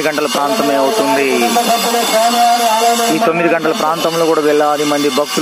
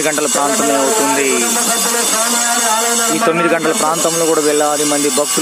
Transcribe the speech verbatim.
గంటల ప్రాంతమే అవుతుంది. ఈ తొమ్మిది గంటల ప్రాంతంలో కూడా వేలాది మంది భక్తులు